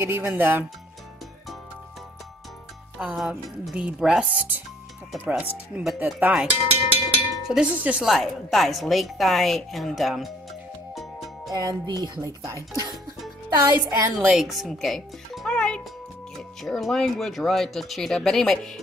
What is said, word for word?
Even the um, the breast, not the breast, but the thigh. So this is just like thighs, leg thigh, and um, and the leg thigh, thighs and legs. Okay, all right, get your language right, Cheetah. But anyway.